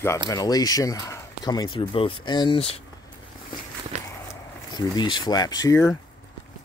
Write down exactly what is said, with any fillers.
Got ventilation coming through both ends, through these flaps here.